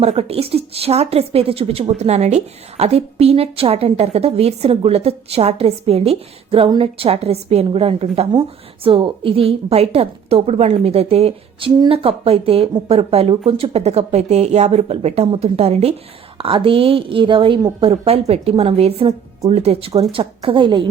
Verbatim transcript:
మరొక tasty chat recipe అయితే చూపించబోతున్నానండి. అదే పీనట్ చాట్ అంటారు కదా, వేరుశనగ గుళ్ళతో చాట్ రెసిపీ అండి. గ్రౌండ్ నట్ చాట్ రెసిపీ అని కూడా అంటుంటాము. సో ఇది బయట తోపుడు బండ్ల మీద అయితే చిన్న కప్ అయితే ముప్పై రూపాయలు, కొంచెం పెద్ద కప్ అయితే యాభై రూపాయలు పెట్టి అమ్ముతుంటారండి. అదే ఇరవై ముప్పై రూపాయలు పెట్టి మనం వేరుశనగ గుళ్ళు తెచ్చుకొని చక్కగా ఇలా